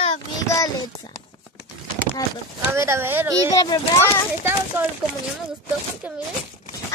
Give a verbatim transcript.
Amiga Alexa. A ver, a ver, a ver. Y de verdad, esta comunión me gustó porque miren.